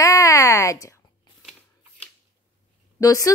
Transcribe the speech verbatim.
bad. 第四